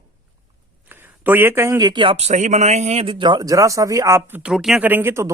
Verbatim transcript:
तो ये कहेंगे कि आप सही बनाए हैं, यदि जरा सा भी आप त्रुटियां करेंगे तो